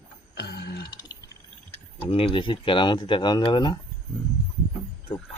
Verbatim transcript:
এমনি বেশি কেরামতি দেখানো যাবে না তো।